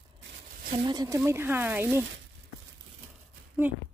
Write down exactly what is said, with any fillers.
ฉันว่าฉันจะไม่ถ่ายนี่นี่